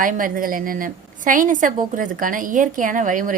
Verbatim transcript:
வாய் மருந்துகள் என்னென்ன? சைனஸை போக்குறதுக்கான இயற்கையான வழிமுறை